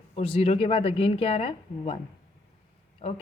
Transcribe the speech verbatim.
और ज़ीरो के बाद अगेन क्या आ रहा है वन। ओके,